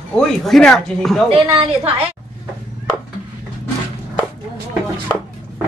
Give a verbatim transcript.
Ui, không khi nào? Đây là điện thoại ấy.